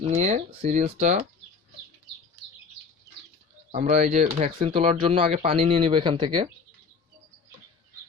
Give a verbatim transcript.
নিয়ে সিরিঞ্জটা আমরা এই যে ভ্যাকসিন তোলার জন্য আগে পানি নিয়ে নিব এখান থেকে।